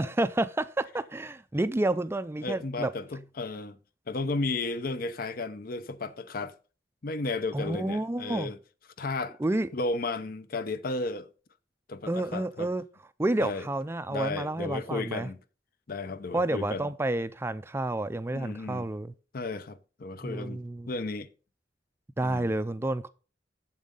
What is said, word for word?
นิดเดียวคุณต้นมีเออแค่แบบบ้าแต่ต้นเออแต่ต้นก็มีเรื่องคล้ายๆกันเรื่องสปัร์ตาคัสแม่งแนวเดียวโอ้กันเลยเนี่ยเออทาสอุ้ยโรมันกาเดเตอร์สปัเออร์ตาเออเออคัสครับอุ้ยเดี๋ใช่ยวคราวหน้าเอาได้ไว้มาเล่าให้เดี๋ยวไว้บาสฟังไหมคุยกันได้ครับเดี๋ยวเพราะว่าเดี๋ยวบาสไว้คุยกันต้องไปทานข้าวอ่ะยังไม่ได้ทานอืมอืมข้าวเลยใช่ครับเดี๋ยวไว้คุเอยกันเรื่องออนี้อืได้มเลยคุณต้น